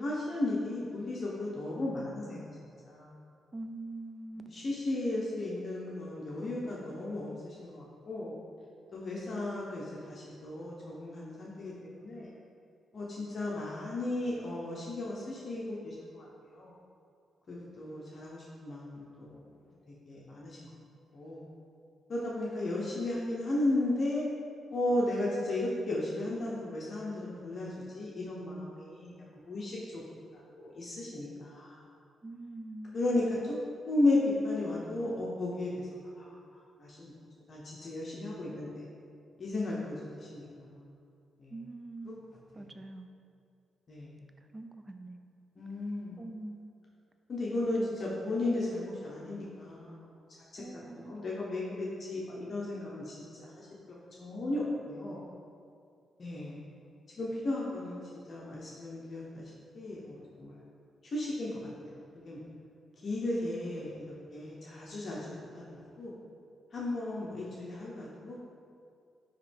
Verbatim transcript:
하시는 일이 물리적으로 너무 많으세요 진짜. 음. 쉬실 수 있는 그런 여유가 너무 없으신 것 같고 또 회사도 이제 다시 또 적응하는 상태이기 때문에 어 진짜 많이 어 신경을 쓰시고 계실 것 같아요. 그리고 또 잘하고 싶은 마음도 되게 많으신 것 같고 그러다 보니까 열심히 하긴 하는데 '어 내가 진짜 이렇게 열심히 한다는데 왜 사람들은 몰라주지?' 이런 마음이 약간 무의식적으로라도 있으시니까 음. 그러니까 쪼끔의 비판이 와도 어 거기에 대해서 막 화가 막 나시는 거죠. '난 진짜 열심히 하고 있는데.' 이 생각이 먼저 드시니까. 네. 그럴 음. 것 같아요. 맞아요. 네. 그런 것 같네요. 음. 음. 근데 이거는 진짜 본인의 잘못이 아니니까 뭐 자책감이나 음. '어 내가 왜 그랬지?' 막 이런 생각은 진짜 하실 필요가 전혀 없고요. 네. 지금 필요한 거는 진짜 말씀드렸다시피 어 정말 휴식인 것 같아요. 그게 뭐 길게 이렇게 자주자주 못 하더라도 한 번 뭐 일 주일에 하루라도